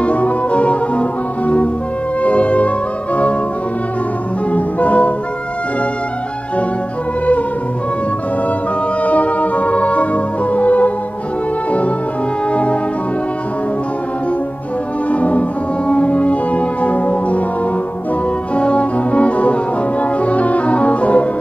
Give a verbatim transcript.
(no speech)